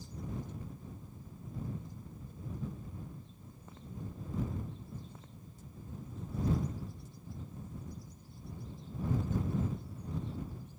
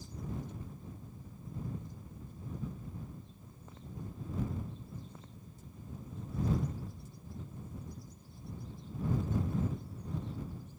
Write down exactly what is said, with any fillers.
(no speech)